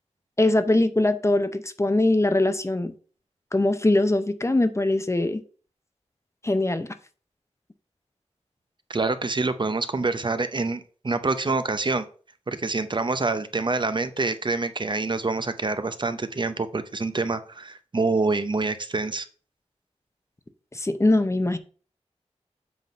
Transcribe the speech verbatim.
esa película, todo lo que expone y la relación como filosófica me parece genial. Claro que sí, lo podemos conversar en una próxima ocasión, porque si entramos al tema de la mente, créeme que ahí nos vamos a quedar bastante tiempo porque es un tema muy, muy extenso. Sí, no, me imagino.